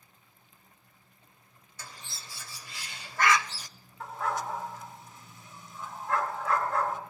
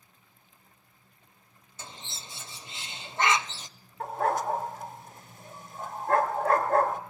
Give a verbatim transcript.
(no speech)